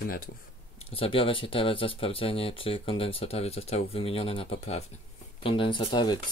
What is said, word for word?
metrów. Zabiorę się teraz za sprawdzenie, czy kondensatory zostały wymienione na poprawne. Kondensatory